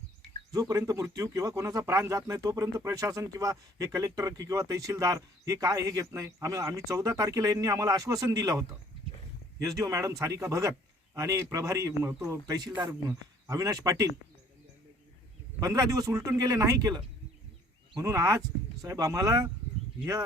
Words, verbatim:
जोपर्यंत मृत्यू किंवा कोणाचा प्राण जात नाही तोपर्यंत प्रशासन किंवा हे कलेक्टर किंवा तहसीलदार हे काय हे घेत नाही. आम्ही आम्ही चौदा तारखेला यांनी आम्हाला आश्वासन दिलं होतं. S D O madam Sarika Bhagat आणि प्रभारी तो तहसीलदार अविनाश पाटील पंधरा दिवस उलटून गेले, नाही केलं. म्हणून आज साहेब आम्हाला या